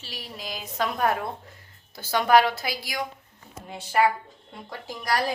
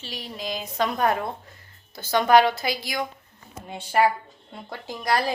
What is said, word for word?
રોટલી ને સંભારો. તો સંભારો થઈ ગયો અને શાકનું કટિંગ આલે